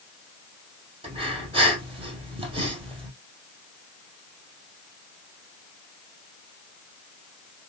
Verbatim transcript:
(no speech)